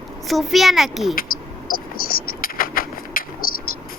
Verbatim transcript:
সুফিয়া নাকি?